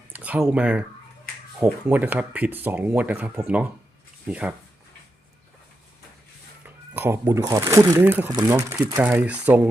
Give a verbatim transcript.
เข้ามาหกงวดนะครับผิดสองงวดนะครับผมเนาะนี่ครับขอบบุญขอบคุณด้วยครับผมเนาะที่ใจทรง